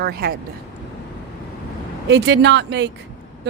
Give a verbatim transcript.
our head. It did not make